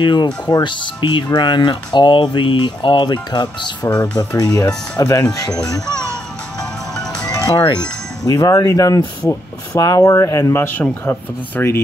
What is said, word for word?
To, of course, speed run all the all the cups for the three D S eventually. All right, we've already done fl flower and mushroom cup for the three D S.